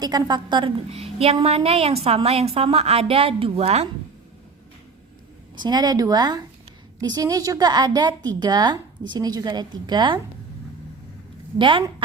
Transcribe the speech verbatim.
Perhatikan faktor yang mana yang sama. Yang sama ada dua. Di sini ada dua. Di sini juga ada tiga. Di sini juga ada tiga. Dan